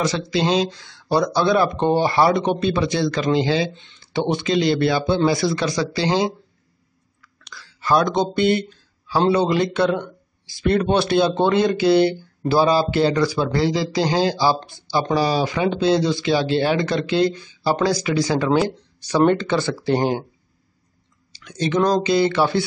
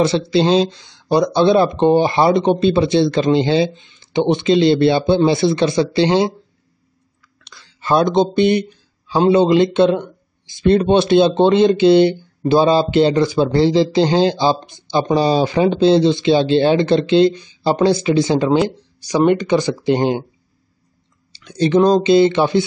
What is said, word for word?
कर सकते हैं। और अगर आपको हार्ड कॉपी परचेज करनी है तो उसके लिए भी आप मैसेज कर सकते हैं। हार्ड कॉपी हम लोग लिखकर स्पीड पोस्ट या कोरियर के द्वारा आपके एड्रेस पर भेज देते हैं। आप अपना फ्रंट पेज उसके आगे ऐड करके अपने स्टडी सेंटर में सबमिट कर सकते हैं। इग्नो के काफ़ी